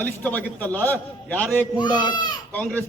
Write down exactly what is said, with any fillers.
ಬಲಿಷ್ಠವಾಗಿತ್ತಲ್ಲ, ಯಾರೇ ಕೂಡ ಕಾಂಗ್ರೆಸ್